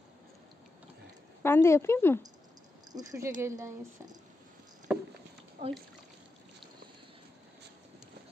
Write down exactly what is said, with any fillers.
Ben de yapayım mı? Üşücek elden yesen. Ay.